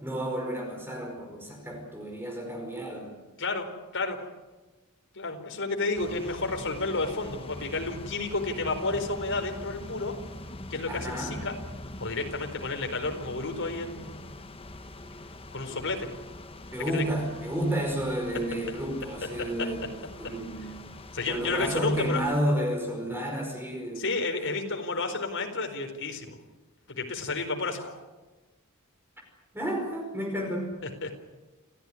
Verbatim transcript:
no va a volver a pasar cuando esas tuberías ya cambiaron. Claro, claro. Claro, eso es lo que te digo, que es mejor resolverlo de fondo, o aplicarle un químico que te evapore esa humedad dentro del muro, que es lo que Ajá. hace el Zika, o directamente ponerle calor como bruto ahí en, con un soplete. Me gusta, que... me gusta eso del de, de grupo, así de, de, o sea, yo, yo no lo he hecho nunca, pero... de soldar, así. Sí, he, he visto cómo lo hacen los maestros, es divertidísimo, porque empieza a salir vapor así. Ah, me encanta.